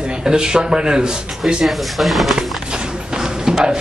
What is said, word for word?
and just struck my nose. Please stand for the pledge.